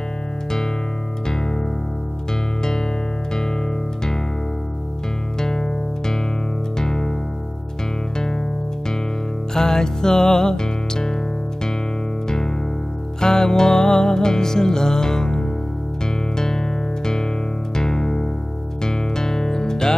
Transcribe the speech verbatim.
I thought I was alone.